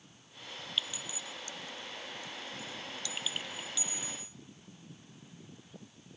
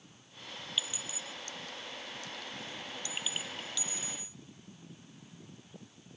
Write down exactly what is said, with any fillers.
(no speech)